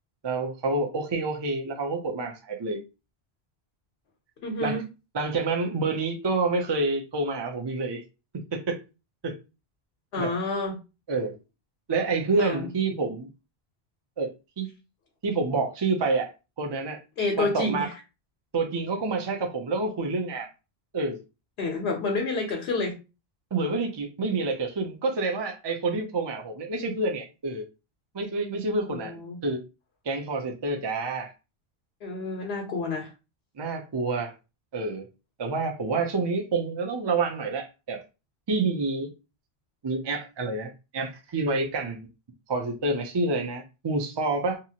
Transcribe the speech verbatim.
แล้วเขาโอเคโอเคแล้วเขาก็กดวางสายไปเลยอือฮึหลังหลังจากนั้นเบอร์นี้ก็ไม่เคยโทรมาหาผมอีกเลย อ๋แบบอเออและไอ้เพื่อนที่ค่ะผมเออที่ที่ผมบอกชื่อไปอ่ะคนนั้นอ่ะเอตัวจริงวันต่อมาตัวจริงเขาก็มาแชทกับผมแล้วก็คุยเรื่องงานเออเออแบบเหมันไม่มีอะไรเกิดขึ้นเลยเหมือนไม่ได้กี่ไม่มีอะไรเกิดขึ้นก็แสดงว่าไอ้คนที่โทรมาหาผมเนี่ยไม่ใช่เพื่อนเนี่ยเออไม่ไม่ไม่ใช่เพื่อนอ๋คนนั้นคืออแก๊งคอลเซ็นเตอร์จ้าเออน่ากลัวนะน่ากลัวเออแต่ว่าผมว่าช่วงนี้คงจะต้องระวังหน่อยละแบบที่มีมีแอปอะไรนะแอปที่ไว้กันคอลเซ็นเตอร์ไหมชื่ออะไรนะ Who's Call ปะ